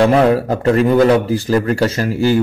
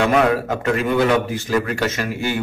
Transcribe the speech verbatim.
After removal of this slave recursion, E